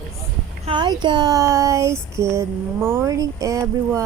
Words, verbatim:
Hi guys! Good morning everyone!